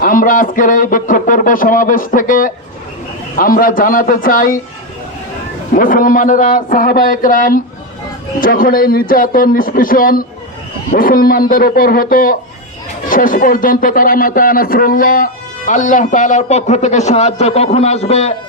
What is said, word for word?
আমরা আজকের এই বিক্ষোভ পর্ব সমাবেশ থেকে আমরা জানাতে চাই, মুসলমানেরা সাহাবায়ে কেরাম যখন এই নির্যাতন নিষ্পেষণ মুসলমানদের উপর হতো, শেষ পর্যন্ত তারা মাতা নাসরুল্লাহ আল্লাহ তাআলার পক্ষ থেকে সাহায্য কখন আসবে